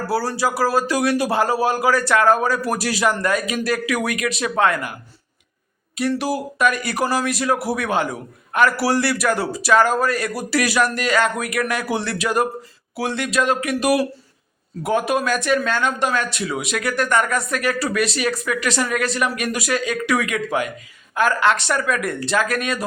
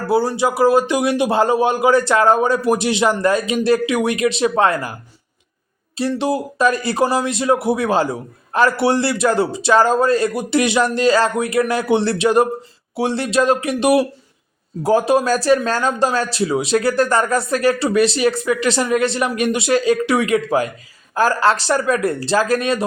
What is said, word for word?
বরুণ চক্রবর্তীও কিন্তু ভালো বল করে, চার ওভারে পঁচিশ রান দেয়, কিন্তু একটি উইকেট সে পায় না, কিন্তু তার ইকোনমি ছিল খুবই ভালো। আর কুলদীপ যাদব চার ওভারে একত্রিশ রান দিয়ে এক উইকেট নেয় কুলদীপ যাদব। কুলদীপ যাদব কিন্তু গত ম্যাচের ম্যান অফ দ্য ম্যাচ ছিল, সেক্ষেত্রে তার কাছ থেকে একটু বেশি এক্সপেকটেশন রেখেছিলাম, কিন্তু সে একটি উইকেট পায়। আর আকসার প্যাটেল, যাকে নিয়ে